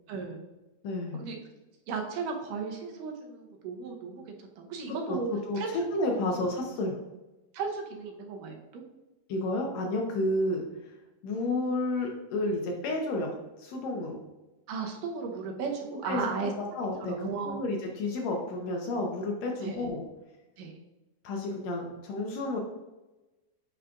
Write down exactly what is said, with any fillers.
예. 아 네. 근데 야채랑 과일 씻어 주는 거 너무, 너무 괜찮다. 혹시 그쵸. 이것도 저도 탈수 최근에 기능이 봐서 샀어요. 탈수 기능이 있는 건가요 이것도? 이거요? 아니요. 그 물을 이제 빼줘요 수동으로. 아 수동으로 물을 빼주고 아 홈페이지에 아예 가서 네 세탁기처럼. 그 어. 통을 이제 뒤집어 엎으면서 물을 네. 빼주고 네. 다시 그냥 정수물